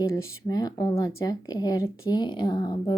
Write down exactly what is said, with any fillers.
gelişme olacak. Eğer ki böyle